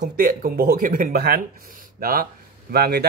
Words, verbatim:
không tiện công bố cái bên bán đó, và người ta